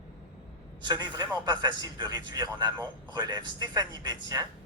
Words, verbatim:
Ce n'est vraiment pas facile de réduire en amont, relève Stéphanie Bétien,